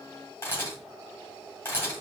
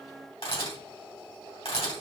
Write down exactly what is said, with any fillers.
(no speech)